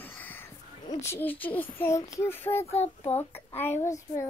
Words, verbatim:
Gigi, thank you for the book. I was really